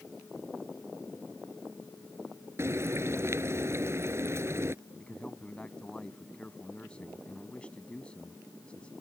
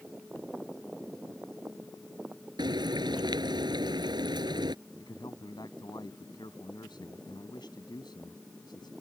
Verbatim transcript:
To help him back to life with careful nursing, and I wish to do so, since